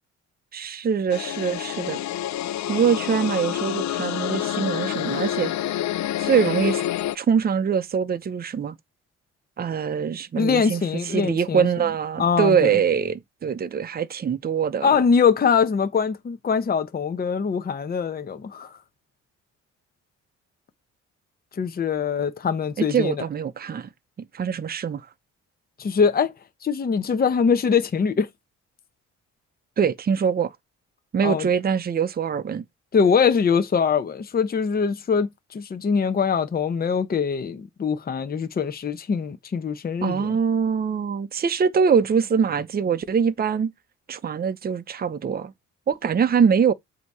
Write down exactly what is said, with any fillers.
是的，是的，是的，娱乐圈嘛，有时候就看那些新闻什么的，而且最容易冲上热搜的就是什么，呃，什么明星夫恋情妻离恋情是吗？婚呐、啊，对。对，对对对，还挺多啊，的。你有看到什么关关晓彤跟鹿晗的那个吗？就是他们哎，这个最近的，我倒没有看，你发生什么事吗？就是哎，就是你知不知道他们是对情侣？对，听说过，没有哦，追，但是有所耳闻。对，我也是有所耳闻，说就是说就是今年关晓彤没有给鹿晗就是准时庆庆祝生日这样。哦，其实都有蛛丝马迹，我觉得一般传的就是差不多。我感觉还没有，